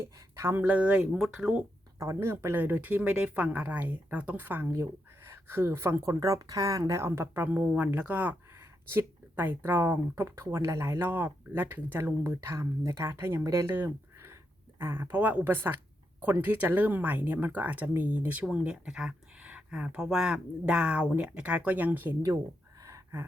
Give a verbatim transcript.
ทำเลยมุทะลุต่อเนื่องไปเลยโดยที่ไม่ได้ฟังอะไรเราต้องฟังอยู่คือฟังคนรอบข้างได้เอามาประมวลแล้วก็คิดไต่ตรองทบทวนหลายๆรอบแล้วถึงจะลงมือทำนะคะถ้ายังไม่ได้เริ่มอ่าเพราะว่าอุปสรรคคนที่จะเริ่มใหม่เนี่ยมันก็อาจจะมีในช่วงเนี้ยนะคะอ่าเพราะว่าดาวเนี่ยนะคะก็ยังเห็นอยู่อ่า